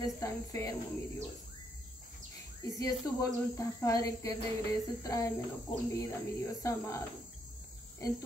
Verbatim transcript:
está enfermo, mi Dios. Y si es tu voluntad, Padre, que regrese, tráemelo con vida, mi Dios amado. En tu